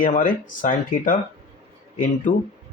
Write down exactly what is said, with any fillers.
ये हमारे sine theta into